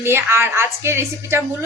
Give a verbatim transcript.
নিয়ে। আর আজকের রেসিপিটা মূলত